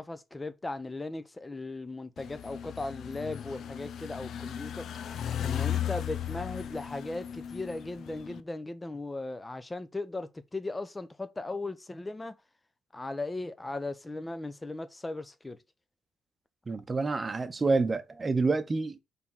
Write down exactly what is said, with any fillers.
جافا سكريبت عن اللينكس، المنتجات او قطع اللاب والحاجات كده او الكمبيوتر، ان انت بتمهد لحاجات كتيرة جدا جدا جدا، وعشان تقدر تبتدي اصلا تحط اول سلمة على ايه، على سلمة من سلمات السايبر سيكيورتي. طب انا ع- سؤال بقى دلوقتي